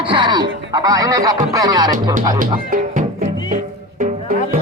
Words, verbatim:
Aba, ini satu plan yang ada.